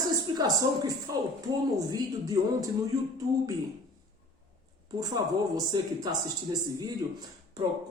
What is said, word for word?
Essa explicação que faltou no vídeo de ontem no YouTube. Por favor, você que está assistindo esse vídeo, procure